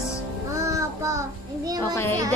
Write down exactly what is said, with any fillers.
Opo. Hindi naman okay.